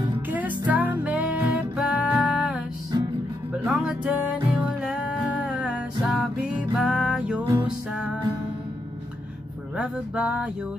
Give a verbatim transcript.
que ça me passe, but longer than it will last. I'll be by your side, forever by your side.